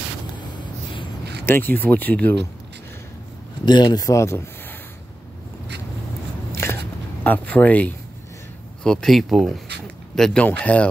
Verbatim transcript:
Thank you for what you do. Dear Heavenly Father, I pray for people that don't have